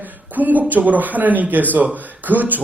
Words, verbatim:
궁극적으로 하나님께서 그